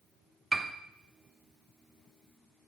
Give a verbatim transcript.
(no speech)